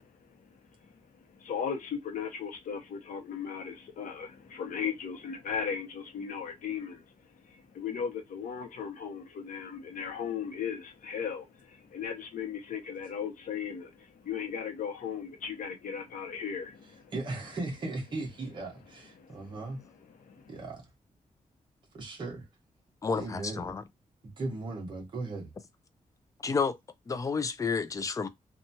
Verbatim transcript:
So all the supernatural stuff we're talking about is uh, from angels, and the bad angels we know are demons. And we know that the long-term home for them, and their home is hell. And that just made me think of that old saying that you ain't got to go home, but you got to get up out of here. Yeah. Yeah. Uh-huh. Yeah. For sure. Morning, Amen. Pastor Ron. Good morning, bud. Go ahead. Do you know, the Holy Spirit just from